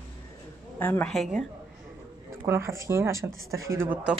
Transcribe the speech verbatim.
اهم حاجه تكونوا حافيين عشان تستفيدوا بالطاقه